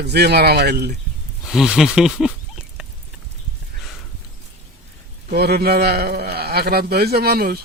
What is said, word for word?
যে মারা মাইলি করোনা আক্রান্ত হয়েছে মানুষ।